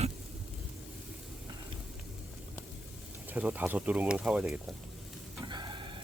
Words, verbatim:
최소 다섯 두름은 사와야 되겠다.